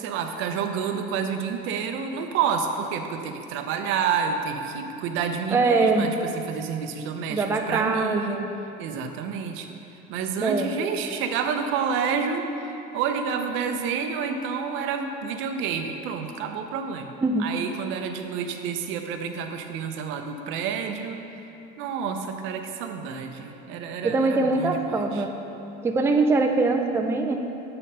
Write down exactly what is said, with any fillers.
sei lá, ficar jogando quase o dia inteiro, não posso. Por quê? Porque eu tenho que trabalhar, eu tenho que cuidar de mim é. mesma, tipo assim, fazer serviços domésticos pra casa. mim. Exatamente. Mas antes, é. gente, chegava no colégio, ou ligava o desenho, ou então era videogame. Pronto, acabou o problema. Uhum. Aí, quando era de noite, descia pra brincar com as crianças lá do prédio. Nossa, cara, que saudade. Era, era, eu também tenho muita falta. E quando a gente era criança também, né?